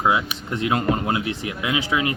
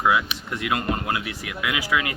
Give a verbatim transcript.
correct? Because you don't want one of these to get finished or anything.